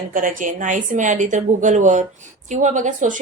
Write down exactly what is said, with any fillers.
करायचे, नाहीच मिळाली तर गुगलवर किंवा बघा सोशल